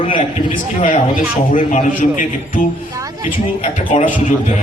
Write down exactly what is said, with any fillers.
Activities কি হয় আমাদের শহরের মানুষজনকে একটু কিছু একটা করার সুযোগ দেয়।